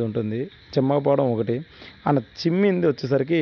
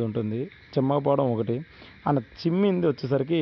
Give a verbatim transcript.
ఉంటుంది, చిమ్మకపోవడం ఒకటి. ఆయన చిమ్మింది వచ్చేసరికి